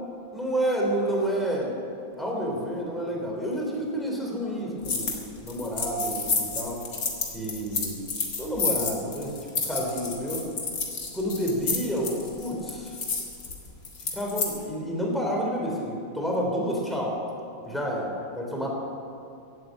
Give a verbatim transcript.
não é, não é, ao meu ver, não é legal. Eu já tive experiências ruins com namorados e tal, e não namorado, né? Tipo casinho meu, quando bebiam, putz, ficavam, e, e não paravam de beber, assim, tomava duas, tchau, já era, vai tomar